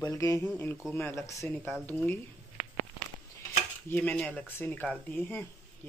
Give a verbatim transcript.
उबल गए हैं, इनको मैं अलग से निकाल दूंगी। ये मैंने अलग से निकाल दिए हैं।